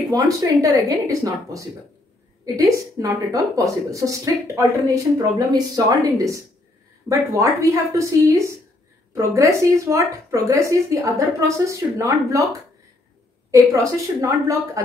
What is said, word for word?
it wants to enter again, it is not possible. It is not at all possible. So strict alternation problem is solved in this. But what we have to see is, progress is what? Progress is the other process should not block, a process should not block